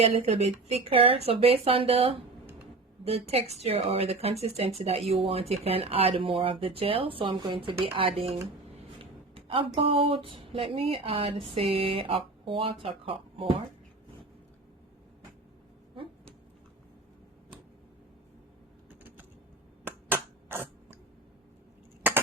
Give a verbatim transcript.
a little bit thicker. So based on the the texture or the consistency that you want, you can add more of the gel. So I'm going to be adding about, let me add say a quarter cup more.